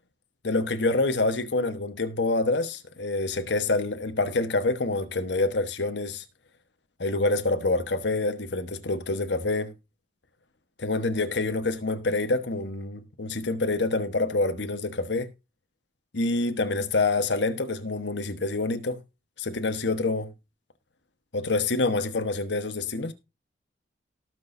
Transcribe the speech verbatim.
De lo que yo he revisado así como en algún tiempo atrás, eh, sé que está el, el Parque del Café, como que donde hay atracciones, hay lugares para probar café, diferentes productos de café. Tengo entendido que hay uno que es como en Pereira, como un, un sitio en Pereira también para probar vinos de café. Y también está Salento, que es como un municipio así bonito. ¿Usted tiene así otro, otro destino o más información de esos destinos?